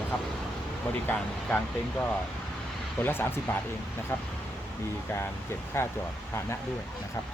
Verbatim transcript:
ครับบริการกลางเต็นท์ก็คนละสามสิบบาทเองนะครับมีการเก็บค่าจอดพาหนะด้วยนะครับ